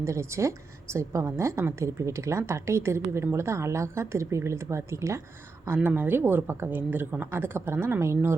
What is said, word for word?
வந்துடுச்சு. ஸோ இப்போ வந்து நம்ம திருப்பி விட்டுக்கலாம். தட்டையை திருப்பி விடும்பொழுது அழகாக திருப்பி விழுது பார்த்திங்களா, அந்த மாதிரி ஒரு பக்கம் வெந்திருக்கணும். அதுக்கப்புறம் தான் நம்ம இன்னொரு